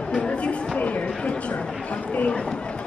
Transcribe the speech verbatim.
Will the display picture of the